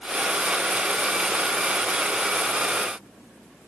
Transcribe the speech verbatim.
(no speech)